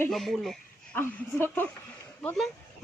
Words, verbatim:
Mabulo. Ang sa to. Ba't lang?